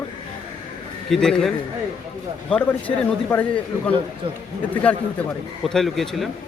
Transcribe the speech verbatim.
কি দেখলেন? ঘর বাড়ি ছেড়ে নদীর পাড়ে যে লুকানো, এর থেকে আর কি হতে পারে? কোথায় লুকিয়েছিলেন?